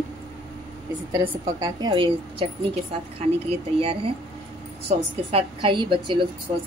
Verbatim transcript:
इसी तरह से पका के अब ये चटनी के साथ खाने के लिए तैयार है। सॉस के साथ खाइए, बच्चे लोग सॉस